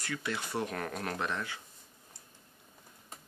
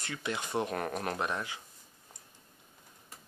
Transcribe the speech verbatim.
super fort en, en emballage.